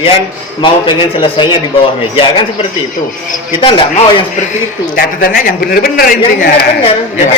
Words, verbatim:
Yang mau pengen selesainya di bawah meja kan seperti itu. Kita nggak mau yang seperti itu. Catatannya yang benar-benar intinya. Yang benar-benar. Ya.